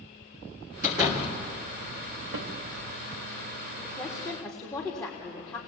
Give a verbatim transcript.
The question as to what exactly will happen